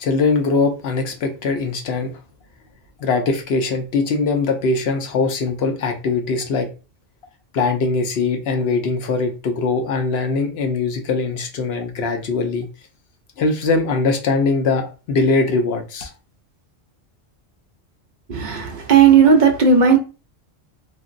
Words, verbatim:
Children grow up unexpected instant gratification, teaching them the patience how simple activities like planting a seed and waiting for it to grow and learning a musical instrument gradually helps them understanding the delayed rewards. And you know that remind